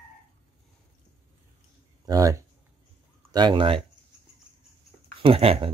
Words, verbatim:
Rồi tới thằng này